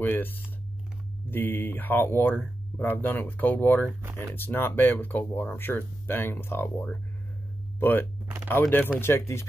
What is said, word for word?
with the hot water, but I've done it with cold water, and it's not bad with cold water. I'm sure it's banging with hot water, but I would definitely check these